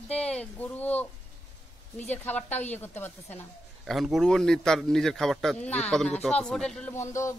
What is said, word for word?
মধ্যে গরুও নিজের খাবারটাও ইয়ে করতে পারতেছে না। এখন গরুও তার নিজের খাবারটা উৎপাদন করতে পারতেছে না, সব হোটেল টোটেল বন্ধ,